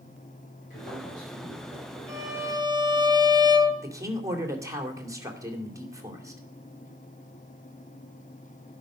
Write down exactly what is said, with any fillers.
The king ordered a tower constructed in the deep forest.